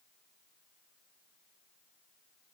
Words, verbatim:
(no speech)